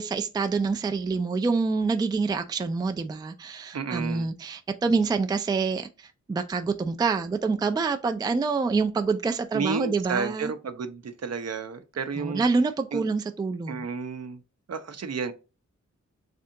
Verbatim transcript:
sa estado ng sarili mo yung nagiging reaksyon mo, 'di ba? Mm. Um, eto minsan kasi baka gutom ka. Gutom ka ba 'pag ano, yung pagod ka sa trabaho, 'di Minsan, ba? pero pagod din talaga. Pero Oh, yung lalo na 'pag yung kulang sa tulog. mm, a actually yan